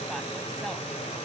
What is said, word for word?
by itself.